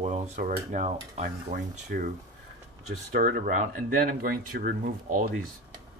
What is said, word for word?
oil. So right now I'm going to just stir it around, and then I'm going to remove all these